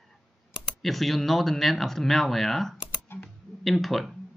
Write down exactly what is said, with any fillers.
if you know the name of the malware, input